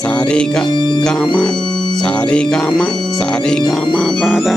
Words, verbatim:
సారేగా గామ సారేగామ సారేగామ పాద